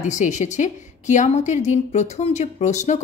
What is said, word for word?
হাদিসে এসেছে কিয়ামতের দিন প্রথম যে প্রশ্ন